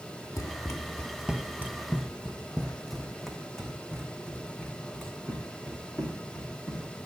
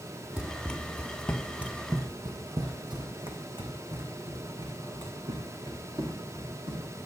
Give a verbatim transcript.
(no speech)